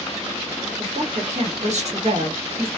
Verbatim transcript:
The fact that Kemp wished to go, if